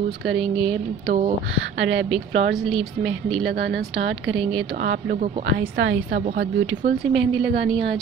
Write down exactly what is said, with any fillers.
use करेंगे तो Arabic flowers leaves mehndi लगाना स्टार्ट करेंगे तो आप लोगों को आहिस्ता आहिस्ता बहुत ब्यूटीफुल सी मेहंदी लगानी आ